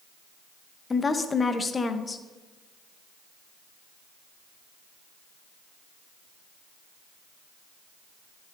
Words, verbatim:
And thus the matter stands.